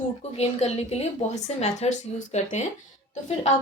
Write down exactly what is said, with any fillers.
Food को gain करने के लिए बहुत से मेथड्स यूज़ करते हैं। तो फिर अब